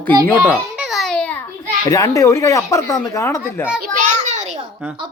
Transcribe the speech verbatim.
ഇങ്ങോട്ടാ രണ്ട് ഒരു കൈ അപ്പുറത്താന്ന് കാണത്തില്ല.